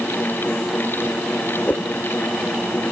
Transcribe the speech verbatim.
(no speech)